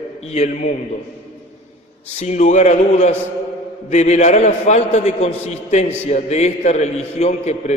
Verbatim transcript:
y el mundo. Sin lugar a dudas, develará la falta de consistencia de esta religión que